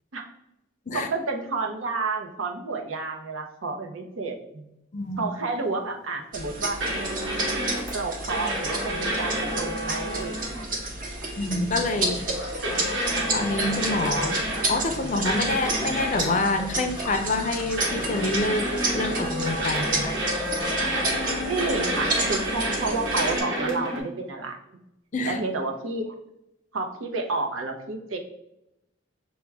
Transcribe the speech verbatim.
มันเป็นช้อนยางช้อนหัวยางเวลาเคาะมันไม่เจ็บอืเขาแค่ดูมว่าแบบอ่ะสมมติว่าเราเคาะอย่างเงี้ยมันมีการกระตุ้นไหมอืมก็เลยอันนี้คุณหมออ๋อแต่คุณหมอเขาไม่ได้ไม่ได้แบบว่าเคร่งครัดว่าให้พี่เจนนี่เลิกเลิกออกกำลังกายนะไม่มีค่ะคือเพราะเพราะว่าเขาบอกว่าเราไม่ได้เป็นอะไรแต่เพียงแต่ว่าพี่อะพอพี่ไปออกอ่ะแล้วพี่เจ็บ